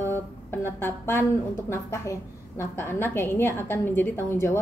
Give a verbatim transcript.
penetapan untuk nafkah ya, nafkah anak yang ini akan menjadi tanggung jawab